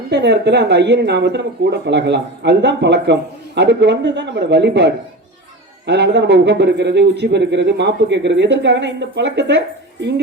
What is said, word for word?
அந்த நேரத்துல அந்த ஐயரின் நாமத்தை நம்ம கூட பழகலாம். அதுதான் பழக்கம். அதுக்கு வந்துதான் நம்மளோட வழிபாடு. அதனாலதான் நம்ம உகம் பெருக்கிறது, உச்சி பெருக்கிறது, மாப்பு கேட்கறது. எதற்காகனா இந்த பழக்கத்தை இங்க